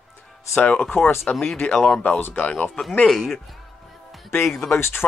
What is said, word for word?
So, of course, immediate alarm bells are going off. But me, being the most